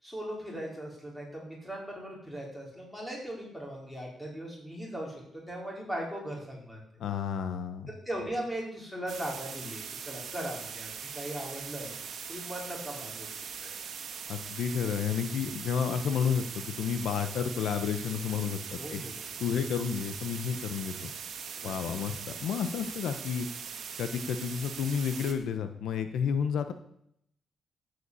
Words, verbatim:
Solo फिरायचं असलं, नाहीतर मित्रांबरोबर फिरायचं असलं, मलाही तेवढी परवानगी आहे. आठ दहा दिवस मीही जाऊ शकतो. तेव्हा माझी बायको घर सांभाळते. तर हां. तेवढी आम्ही एक दुसऱ्याला जागा दिली, की चला करा म्हणजे आणखी काही आवडलं, तुम्ही मन नका मारू दुसऱ्याचं. अगदी खरं आहे. आणि की जेव्हा असं म्हणू शकतो, की तुम्ही बार्टर कोलॅबोरेशन असं म्हणू शकतात, हो, की हो. तू हे करून घे, तर मी हे करून घेतो. वाह! वाह! मस्त. मग असं असतं का, की कधी-कधी जसं तुम्ही वेगळे-वेगळे जातात, मग एकही होऊन जातात?